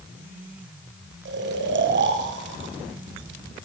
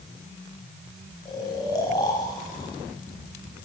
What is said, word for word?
(no speech)